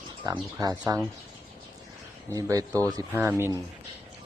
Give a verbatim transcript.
ตามลูกค้าสั่งนี่ใบโตสิบห้ามิล